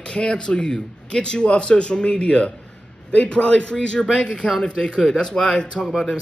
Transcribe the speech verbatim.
cancel you, get you off social media. They'd probably freeze your bank account if they could. That's why I talk about them